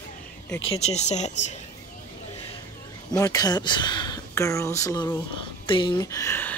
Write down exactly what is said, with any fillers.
Their kitchen sets. More cups. Girls' little thing.